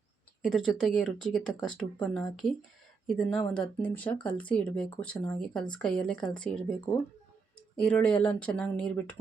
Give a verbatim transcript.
ಇದ್ರ ಜೊತೆಗೆ ರುಚಿಗೆ ತಕ್ಕಷ್ಟು ಉಪ್ಪನ್ನು ಹಾಕಿ ಇದನ್ನು ಒಂದು ಹತ್ತು ನಿಮಿಷ ಕಲಸಿ ಇಡಬೇಕು. ಚೆನ್ನಾಗಿ ಕಲಸಿ ಕೈಯಲ್ಲೇ ಕಲಸಿ ಇಡಬೇಕು. ಈರುಳ್ಳಿ ಎಲ್ಲ ಚೆನ್ನಾಗಿ ನೀರು ಬಿಟ್ಟು